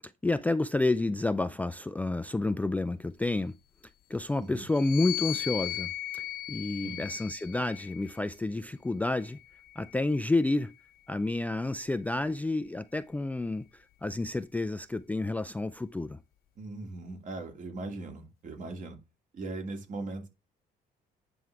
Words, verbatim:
E até gostaria de desabafar so hã, sobre um problema que eu tenho, que eu sou uma Hum, pessoa muito ansiosa, e sim. essa ansiedade me faz ter dificuldade até em gerir a minha ansiedade, até com as incertezas que eu tenho em relação ao futuro. Uhum. É, eu imagino, eu imagino. E aí nesse momento